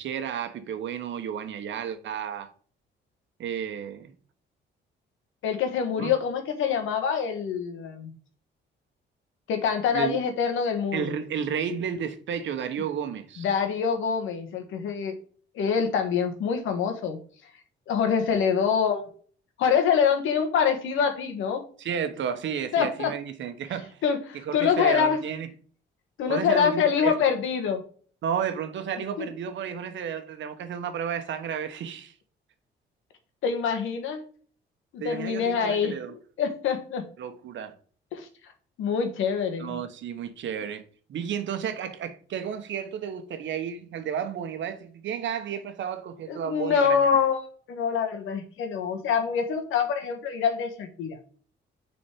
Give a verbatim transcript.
Chera, Pipe Bueno, Giovanni Ayala. Eh, el que se murió, ¿cómo es que se llamaba? El que canta Nadie el, es eterno del mundo. El, el rey del despecho, Darío Gómez. Darío Gómez, el que se, él también muy famoso. Jorge Celedón. Jorge Celedón tiene un parecido a ti, ¿no? Cierto, sí, sí, así me dicen. Que, que Jorge tú no serás, tiene, tú no serás el hijo es, perdido. No, de pronto sea el hijo perdido por ahí, Jorge Celedón. Tenemos que hacer una prueba de sangre a ver si... ¿Te imaginas? Termines ahí. Locura. Muy chévere. No, sí, muy chévere. Vicky, entonces, ¿a, a, a qué concierto te gustaría ir? ¿Al de Bad Bunny? Si tienes ganas de ir pensado al concierto de Bad Bunny. No, no, la verdad es que no. O sea, me hubiese gustado, por ejemplo, ir al de Shakira.